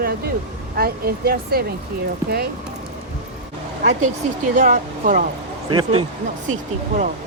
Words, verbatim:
I do. I, if there are seven here, okay? I take sixty dollars for all. Fifty? No, sixty for all.